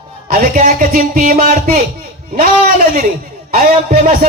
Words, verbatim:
ಅದಕ್ಕೆ ಯಾಕೆ ಚಿಂತೆ ಮಾಡ್ತಿ? ನಾನದಿನಿ. I am famous